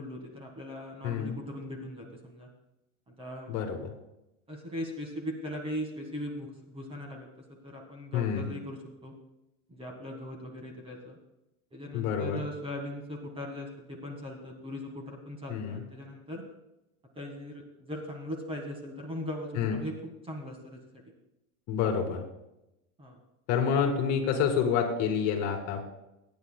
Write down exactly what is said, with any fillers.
पडले होते, तर आपल्याला नॉर्मली हं. कुठं पण भेटून जाते समजा. आता बरोबर. असं काही स्पेसिफिक त्याला काही स्पेसिफिक भुस भुसा नाही लागत. तसं तर आपण गवताचंही हं. करू शकतो. जे आपलं गवत वगैरे येतं त्याचं. त्याच्यानंतर बरोबर. अ, सोयाबीनचं कुटार जे असतं ते पण चालतं. तुरीचं कुटार पण चालतं आणि हं. त्याच्यानंतर आता जर जर चांगलंच पाहिजे असेल, तर मग गव्हाचं कुटार हे हं. खूप चांगलं असतं त्याच्यासाठी. बरोबर. हां. तर मग तुम्ही कसं सुरुवात केली याला आता?